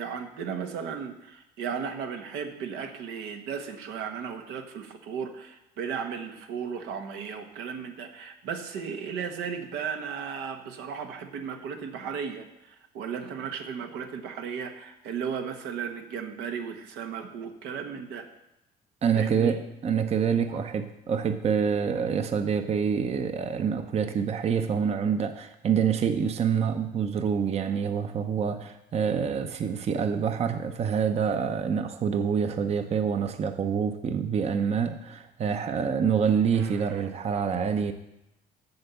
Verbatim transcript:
عندنا مثلا يعني احنا بنحب الاكل دسم شويه، يعني انا قلت لك في الفطور بنعمل فول وطعميه والكلام من ده. بس الى ذلك بقى انا بصراحه بحب المأكولات البحريه. ولا انت مالكش في المأكولات البحريه اللي هو مثلا الجمبري والسمك والكلام من ده؟ أنا فاهمني؟ كذا أنا كذلك أحب أحب آه، يا صديقي، آه، المأكولات البحرية. فهنا عند عندنا شيء يسمى بزروق، يعني هو- فهو آه، في في البحر. فهذا نأخذه يا صديقي ونسلقه في- بأنماء، آه، ح- نغليه في درجة حرارة عالية.